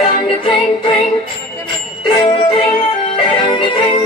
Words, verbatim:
Ding, ding, ding.